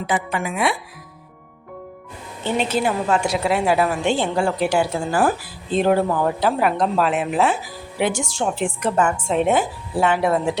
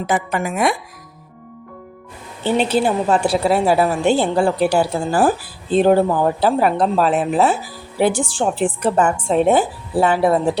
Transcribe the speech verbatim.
Contact பண்ணுங்கள். இன்றைக்கி நம்ம பார்த்துட்ருக்கிற இந்த இடம் வந்து எங்கே லொக்கேட்டாக இருக்குதுன்னா ஈரோடு மாவட்டம் ரங்கம்பாளையமில் ரெஜிஸ்ட்ரு ஆஃபீஸ்க்கு பேக் சைடு லேண்டு வந்துட்டு